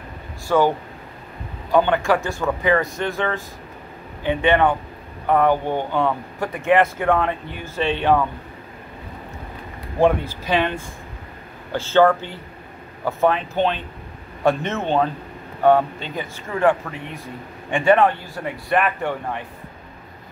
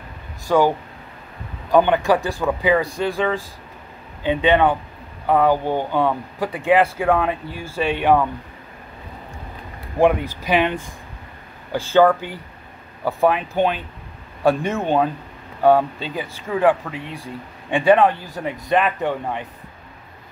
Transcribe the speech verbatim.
So I'm going to cut this with a pair of scissors, and then I'll I will um, put the gasket on it and use a um, one of these pens, a Sharpie, a fine point, a new one. Um, they get screwed up pretty easy. And then I'll use an X-Acto knife